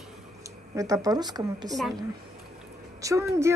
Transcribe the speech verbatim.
Это по-русскому писали? Да. Что он делает?